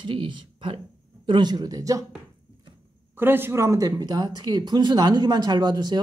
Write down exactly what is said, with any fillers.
칠이 이십팔 이런 식으로 되죠. 그런 식으로 하면 됩니다. 특히 분수 나누기만 잘 봐주세요.